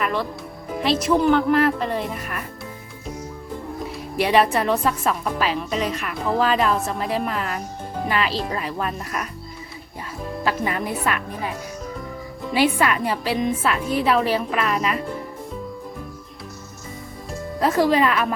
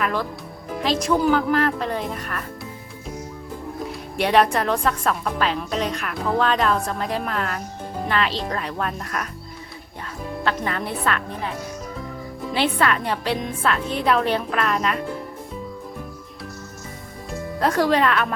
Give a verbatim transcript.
ลดให้ชุ่มมากๆไปเลยนะคะเดี๋ยวดาวจะลดสักสองกระแป๋งไปเลยค่ะเพราะว่าดาวจะไม่ได้มานาอีกหลายวันนะคะเดี๋ยวตักน้ำในสระนี่แหละในสระเนี่ยเป็นสระที่ดาวเลี้ยงปลานะก็คือเวลาเอามา